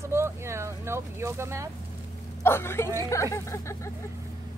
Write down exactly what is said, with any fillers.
You know, no yoga mat. Oh my god.